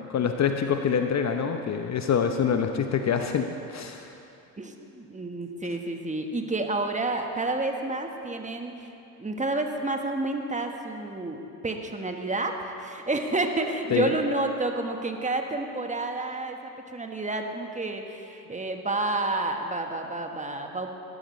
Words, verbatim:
con los tres chicos que le entrega, ¿no? Que eso es uno de los chistes que hacen. Sí, sí, sí. Y que ahora cada vez más tienen, cada vez más aumenta su pechonalidad. Sí. Yo lo noto como que en cada temporada esa pechonalidad como que eh, va, va, va, va, va, va